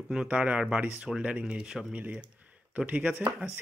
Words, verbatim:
শুকনো তার আর বাড়ির সোল্ডারিং এইসব মিলিয়ে। তো ঠিক আছে, আসি।